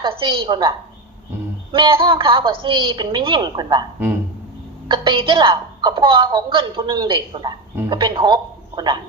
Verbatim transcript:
ก็สี่คนว่ะแม่ท้องขาวก็สี่เป็นไม่ยิ่งคนว่ะก็ตีที่หลังก็พอของเงินผู้นึงเด็กคนว่ะก็เป็นหกคนว่ะ